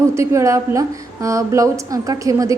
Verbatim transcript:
बहुतेक वेळा आपला ब्लाऊज काखेमध्ये